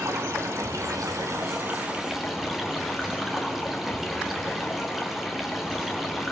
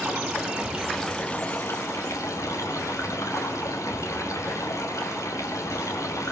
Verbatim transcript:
(no speech)